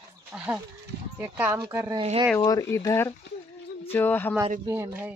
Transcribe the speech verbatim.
ये काम कर रहे हैं। और इधर जो हमारी बहन है